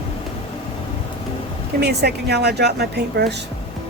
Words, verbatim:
Give me a second, y'all. I dropped my paintbrush.